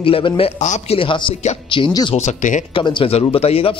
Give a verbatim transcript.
Eleven में आपके लिहाज से क्या चेंजेस हो सकते हैं, कमेंट्स में जरूर बताइएगा।